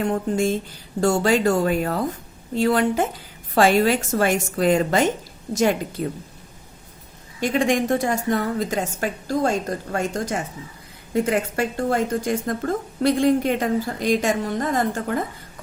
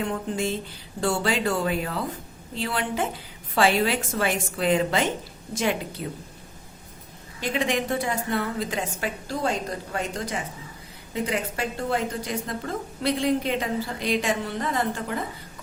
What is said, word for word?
ఏమవుతుంది do by do why of you అంటే five X y square by Z cube. ఇక్కడ దేంతో చేస్తున్నాం విత్ రెస్పెక్ట్ టు వైతో వైతో చేస్తున్నాం. విత్ రెస్పెక్ట్ టు వైతో చేసినప్పుడు మిగిలిన ఏ టర్మ్ ఏ టర్మ్ ఉందో అదంతా కూడా